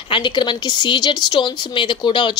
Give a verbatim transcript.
and ఇక్కడ మనకి CZ stones మీద కూడా